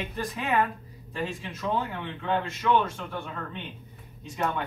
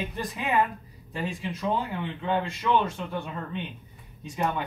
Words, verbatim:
Take this hand that he's controlling, I'm going to grab his shoulder so it doesn't hurt me. He's got my